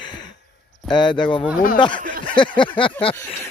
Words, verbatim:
Eh, দেখো মুন্ডা